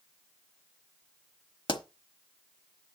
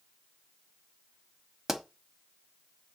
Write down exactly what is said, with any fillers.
(no speech)